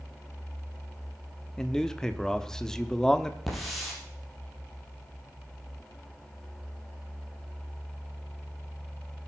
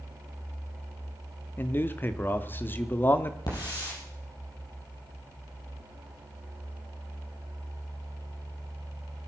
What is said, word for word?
In newspaper offices you belong at